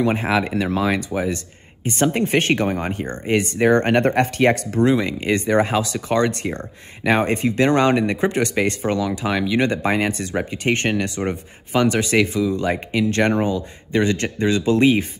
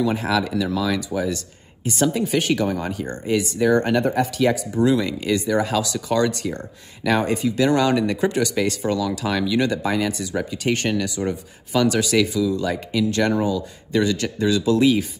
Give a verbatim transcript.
everyone had in their minds was, is something fishy going on here? Is there another F T X brewing? Is there a house of cards here? Now, if you've been around in the crypto space for a long time, you know that Binance's reputation as sort of funds are safe, like in general, there's a, there's a belief